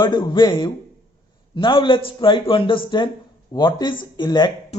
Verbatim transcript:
wave. Now let's try to understand what is electron.